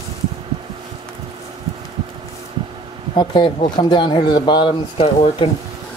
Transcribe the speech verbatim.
Okay, we'll come down here to the bottom and start working.